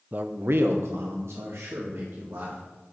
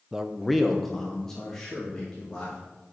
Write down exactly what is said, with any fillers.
The real clowns are sure to make you laugh.